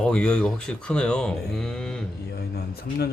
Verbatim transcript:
어, 이 아이가 확실히 크네요. 네. 음. 이 아이는 한 삼 년